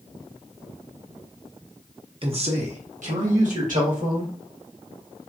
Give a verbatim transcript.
And say, can I use your telephone?